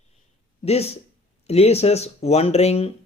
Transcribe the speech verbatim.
This leaves us wondering